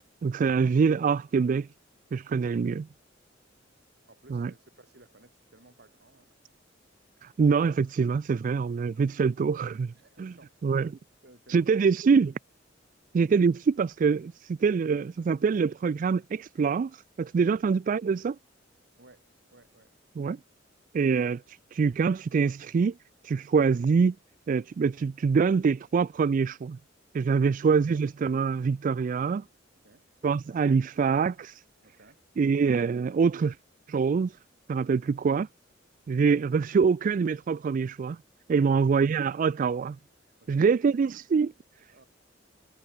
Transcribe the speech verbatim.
Donc, c'est la ville hors Québec que je connais le mieux. En plus, Ouais. c'est c'est facile à connaître, c'est tellement pas grand. Non, effectivement, c'est vrai, on a vite fait le tour. Non, Ouais. c'est J'étais tellement. déçu. J'étais déçu parce que c'était le, ça s'appelle le programme Explore. As-tu déjà entendu parler de ça? Ouais, ouais, ouais. Ouais. Et euh, tu, tu- quand tu t'inscris, tu choisis, euh, tu, ben, tu, tu donnes tes trois premiers choix. Et j'avais choisi justement Victoria, Ok, je pense Halifax ok. et euh, autre chose, je me rappelle plus quoi. J'ai reçu aucun de mes trois premiers choix et ils m'ont envoyé à Ottawa. Je l'ai été déçu. Ah,